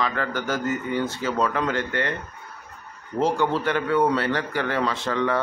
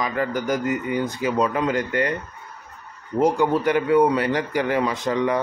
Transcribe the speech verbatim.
आठ आठ दस दस इंच के बॉटम रहते हैं, वो कबूतर पे वो मेहनत कर रहे हैं माशाल्लाह।